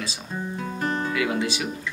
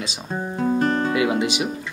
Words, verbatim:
फेरि भन्दैछु